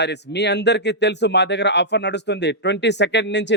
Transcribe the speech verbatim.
మీ అందరికీ తెలుసు మా దగ్గర ఆఫర్ నడుస్తుంది ట్వంటీ సెకండ్ నుంచి